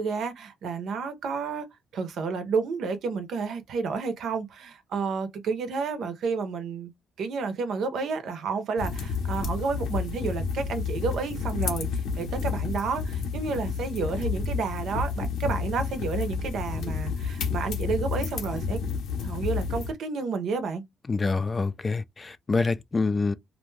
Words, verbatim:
Ra là nó có thực sự là đúng để cho mình có thể thay thay đổi hay không? Ờ, kiểu, kiểu như thế. Và khi mà mình kiểu như là, khi mà góp ý á là họ hông phải là, ờ, họ góp ý một mình, thí dụ là các anh chị góp ý xong rồi thì tới cái bạn đó, giống như là, sẽ dựa theo những cái đà đó, bạn cái bạn đó sẽ dựa theo những cái đà mà mà anh chị đã góp ý xong rồi sẽ hầu như là công kích cá nhân mình vậy á bạn. Rồi, ô kê. Vậy là, ừm